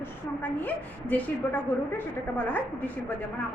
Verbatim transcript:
সংখ্যা নিয়ে যে শিল্পটা গড়ে ওঠে সেটাকে বলা হয় কুটির শিল্প। যেমন